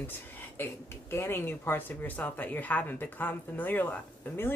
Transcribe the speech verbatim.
gaining new parts of yourself that you haven't become familiar familiar